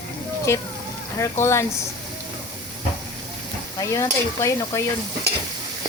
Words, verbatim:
Chip Herculans. Kayo na tayo, kayo no, kayo.